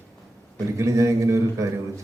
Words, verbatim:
ഒരിക്കലും ഞാൻ ഇങ്ങനെ ഒരു കാര്യം